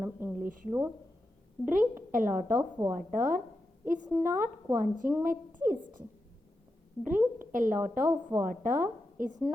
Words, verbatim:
ఇంగ్లీష్లో drink a lot of water is not quenching my thirst. Drink a lot of water is not